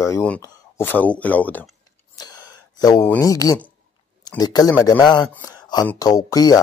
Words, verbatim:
العيون وفاروق العقدة. لو نيجي نتكلم يا جماعة عن توقيع